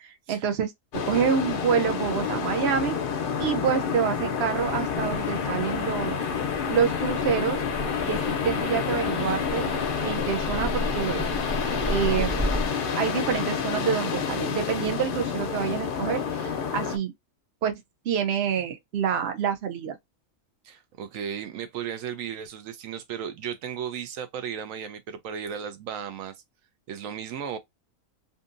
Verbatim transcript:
Entonces, coges un vuelo Bogotá-Miami y pues te vas en carro hasta donde salen los, los cruceros, que sí tendrías que averiguarte en qué zona, porque eh, hay diferentes zonas de donde salen, dependiendo del crucero que vayas a escoger, así pues tiene la, la salida. Ok, me podrían servir esos destinos, pero yo tengo visa para ir a Miami, pero para ir a las Bahamas, ¿es lo mismo?